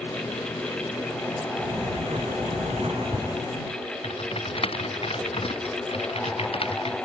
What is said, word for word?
(no speech)